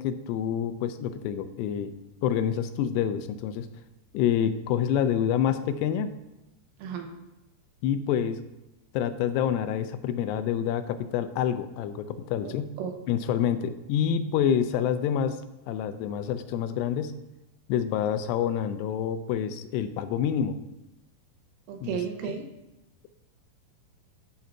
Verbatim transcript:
que tú, pues lo que te digo, eh, organizas tus deudas. Entonces, eh, coges la deuda más pequeña Ajá. y pues tratas de abonar a esa primera deuda a capital, algo, algo a capital, ¿sí? Oh, Mensualmente. Y pues a las demás, a las demás, a las que son más grandes, les vas abonando pues el pago mínimo. ok, ok. ¿Listo?